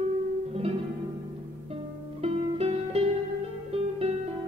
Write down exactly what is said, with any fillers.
(no speech)